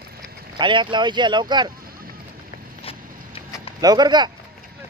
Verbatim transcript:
खाली हात लावायचे लवकर लवकर का